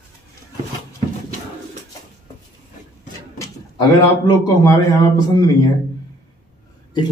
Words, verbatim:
अगर आप लोग को हमारे यहाँ पसंद नहीं है